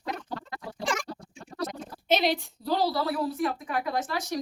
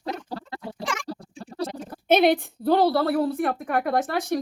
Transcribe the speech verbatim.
Evet, zor oldu ama yolumuzu yaptık arkadaşlar. Şimdi